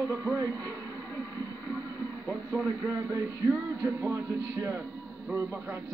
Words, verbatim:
The break, but Sonic grabbed a huge advantage here through Makanta.